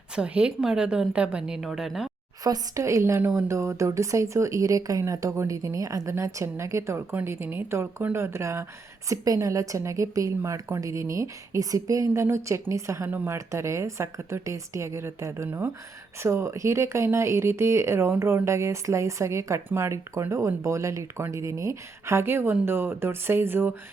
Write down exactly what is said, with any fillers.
So ಹೇಗೆ ಮಾಡೋದು ಅಂತ ಬನ್ನಿ ನೋಡೋಣ. ಫಸ್ಟ್ ಇಲ್ಲಿ ನಾನು ಒಂದು ದೊಡ್ಡ ಸೈಜು ಹೀರೆಕಾಯಿನ ತೊಗೊಂಡಿದ್ದೀನಿ. ಅದನ್ನು ಚೆನ್ನಾಗಿ ತೊಳ್ಕೊಂಡಿದ್ದೀನಿ. ತೊಳ್ಕೊಂಡು ಅದರ ಸಿಪ್ಪೆನೆಲ್ಲ ಚೆನ್ನಾಗಿ ಪೀಲ್ ಮಾಡ್ಕೊಂಡಿದ್ದೀನಿ. ಈ ಸಿಪ್ಪೆಯಿಂದನೂ ಚಟ್ನಿ ಸಹ ಮಾಡ್ತಾರೆ, ಸಖತ್ತು ಟೇಸ್ಟಿಯಾಗಿರುತ್ತೆ ಅದನ್ನು. ಸೊ ಹೀರೆಕಾಯಿನ ಈ ರೀತಿ ರೌಂಡ್ ರೌಂಡಾಗಿ ಸ್ಲೈಸಾಗಿ ಕಟ್ ಮಾಡಿಟ್ಕೊಂಡು ಒಂದು ಬೌಲಲ್ಲಿ ಇಟ್ಕೊಂಡಿದ್ದೀನಿ. ಹಾಗೆ ಒಂದು ದೊಡ್ಡ ಸೈಜು